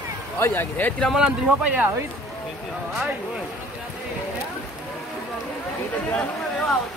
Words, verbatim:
Oh ya gitu, eh tidak malam apa ya, wis. Ayo.